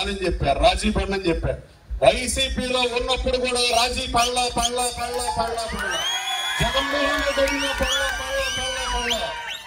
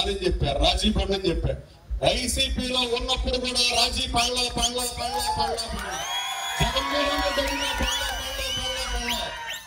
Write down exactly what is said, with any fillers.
అని చెప్పారు, రాజీ పడని చెప్పారు. వైసీపీలో ఉన్నప్పుడు కూడా రాజీ పడలా పడలా పడలా పడలా పడలా జగన్మోహన్ రెడ్డి పడలా పడలా పడలా పడలా